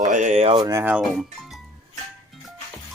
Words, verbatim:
พอแล้วนะครับผม